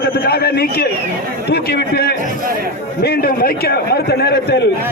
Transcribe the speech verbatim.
நீக்கி தூக்கிவிட்டு மீண்டும் வைக்க மறுத்த நேரத்தில்